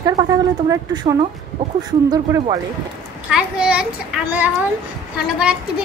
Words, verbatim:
তার কথাগুলো তোমরা একটু শোনো, ও খুব সুন্দর করে বলে। হাই ফ্রেন্ডস, আমরা এখন ঠান্ডা